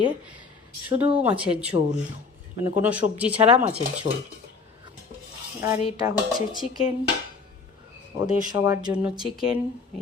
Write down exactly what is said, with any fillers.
শুধু মাছের ঝোল, মানে কোনো সবজি ছাড়া মাছের ঝোল। আর এটা হচ্ছে চিকেন, ওদের সবার জন্য চিকেন।